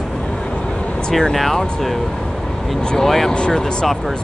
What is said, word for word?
It's here now to enjoy. I'm sure the software is